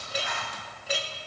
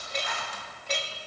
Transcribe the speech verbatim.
(no speech)